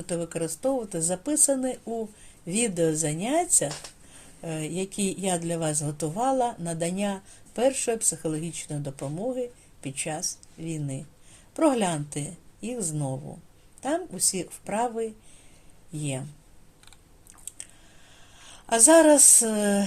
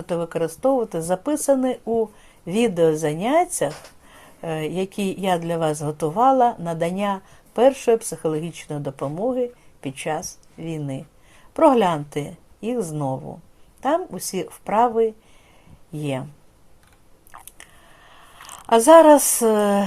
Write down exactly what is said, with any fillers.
використовувати записаний у відеозаняттях, які я для вас готувала, надання першої психологічної допомоги під час війни. Прогляньте їх знову. Там усі вправи є. А зараз